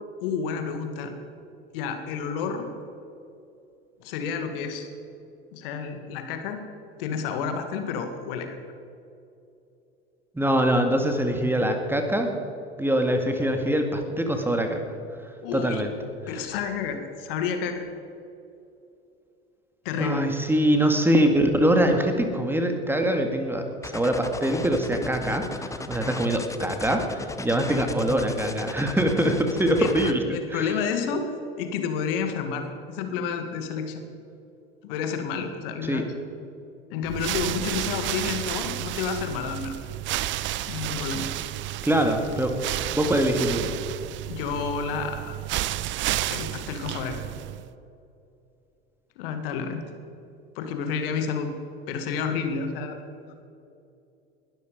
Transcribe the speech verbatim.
Uh, buena pregunta. Ya, el olor sería lo que es. O sea, el- la caca tiene sabor a pastel, pero huele a caca. No, no, entonces elegiría la caca. Digo, la elegiría, elegiría el pastel con sabor a caca. Uy, Totalmente. pero sabe a caca, sabría a caca. Ay, Terrible. sí, no sé, el olor a... Imagínate comer caca que tenga sabor a pastel, pero sea caca. O sea, estás comiendo caca y además tenga olor a caca. Sí, El, el horrible. problema de eso es que te podría enfermar. Ese es el problema de esa elección. Te podría hacer mal, o sea, literalmente. Sí, En cambio, no te, no tiene sabor, tiene sabor, no te va a hacer mal, al menos. Ningún problema. claro, pero vos cuál elegirías. Yo la... el pastel con sabor a caca, lamentablemente. Porque preferiría mi salud, pero sería horrible, o sea,